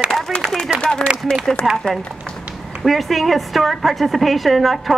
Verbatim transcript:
at every stage of government to make this happen. We are seeing historic participation in electoral